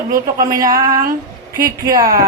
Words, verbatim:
Luto kami ng kikya.